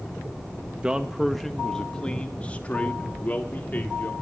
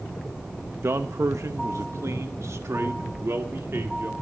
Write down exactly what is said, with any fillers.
John Pershing was a clean, straight, well-behaved young